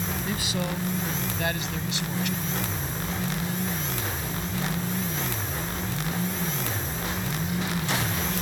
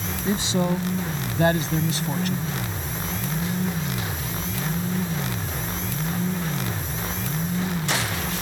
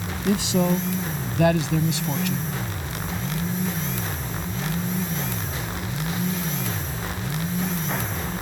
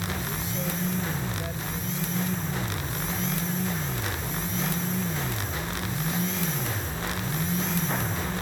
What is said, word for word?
If so, that is their misfortune.